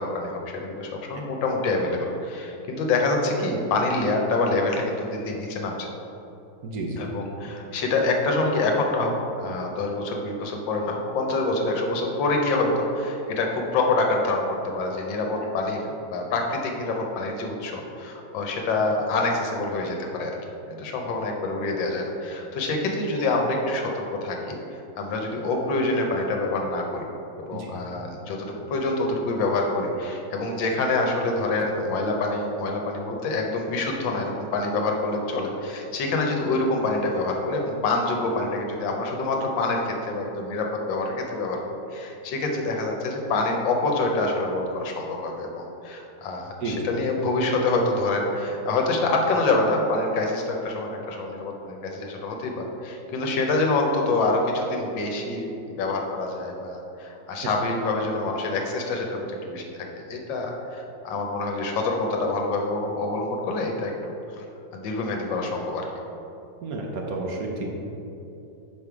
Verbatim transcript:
দরকার নেই অবশ্যই। এটা কিন্তু সবসময় মোটামুটি এভেইলেবল। কিন্তু দেখা যাচ্ছে কি পানির লেয়ারটা বা লেভেলটা কিন্তু দিন, দিন নিচে নামছে। জি, জি। এবং সেটা একটা সময় কি এখন না হোক, আ দশ বছর বিশ বছর পরে না হোক, পঞ্চাশ বছর একশো বছর পরে গিয়ে হয়তো এটা খুব প্রকট আকার ধারণ করতে পারে যে নিরাপদ পানির বা প্রাকৃতিক নিরাপদ পানির যে উৎস অ সেটা আনএক্সেসিবল হয়ে যেতে পারে আরকি। এটা সম্ভাবনা একবারে উড়িয়ে দেয়া যায় না। তো সেক্ষেত্রে যদি আমরা একটু সতর্ক থাকি, আমরা যদি অপ্রয়োজনীয় পানিটা ব্যবহার না করি এবং জি। আ যতটুকু প্রয়োজন ততটুকুই ব্যবহার করি এবং যেখানে আসলে ধরেন ময়লা পানি, ময়লা পানি বলতে একদম বিশুদ্ধ না এরকম পানি ব্যবহার করলে চলে। সেখানে যদি ঐরকম পানিটা ব্যবহার করি এবং পানযোগ্য পানিটাকে যদি আমরা শুধুমাত্র পানের ক্ষেত্রে বা একদম নিরাপদ ব্যবহারের ক্ষেত্রে ব্যবহার করি, সেক্ষেত্রে দেখা যাচ্ছে যে পানির অপচয়টা আসলে রোধ করা সম্ভব হবে এবং আ জি, জি। সেটা নিয়ে ভবিষ্যতে হয়তো ধরেন আ হয়তো সেটা আটকানো যাবে না। পানির ক্রাইসিসটা একটা সময় না একটা সময় নিরাপদ পানির ক্রাইসিস আসলে হতেই পারে। কিন্তু সেটা যেন অন্তত আরো কিছুদিন বেশি ব্যবহার করা যায় বা আ জি, জি। স্বাভাবিকভাবে যেন মানুষের অ্যাক্সেস টা সেটার প্রতি একটু বেশি থাকে। এটা আমার মনে হয় যে সতর্কতাটা ভালোভাবে অব অবলম্বন করলে এটা একটু আ দীর্ঘমেয়াদী করা সম্ভব আরকি। না, এটা তো অবশ্যই ঠিক।